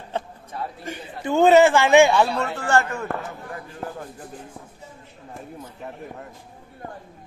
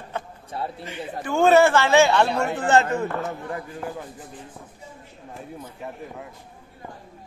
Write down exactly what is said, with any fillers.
Tour है साले, अलमुर्तुजा tour.